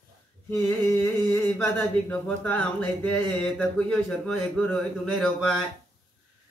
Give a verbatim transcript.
hi ba ta việc nó phó ta không này thế ta cũng yêu chuẩn ngôi guru ấy tụi này đâu vậy